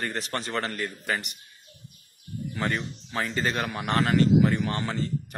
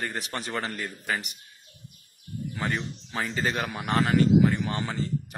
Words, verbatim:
Response ఇవ్వడం లేదు friends. మరియు మా ఇంటి దగ్గర మా నాన్నని మరియు మా అమ్మని